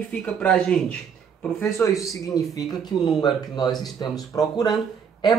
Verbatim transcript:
significa para a gente? Professor, isso significa que o número que nós estamos procurando é